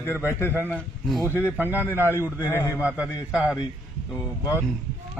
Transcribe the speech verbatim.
ਚਿਰ ਬੈਠੇ ਸਨ, ਉਸੇ ਦੇ ਫੰਗਾਂ ਦੇ ਨਾਲ ਹੀ ਉੱਡਦੇ ਰਹੇ ਮਾਤਾ ਦੇ ਸਹਾਰੇ। ਤੋਂ ਬਹੁਤ